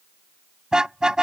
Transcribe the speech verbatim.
(no speech)